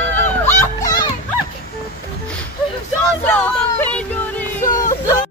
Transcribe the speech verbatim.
Okay. Okay. So so.